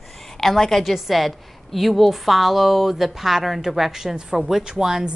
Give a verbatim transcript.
And like I just said, you will follow the pattern directions for which ones